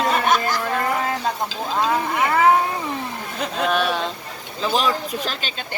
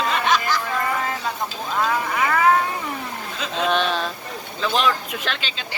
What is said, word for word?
Nakabuang ang uh, na world social kay Kati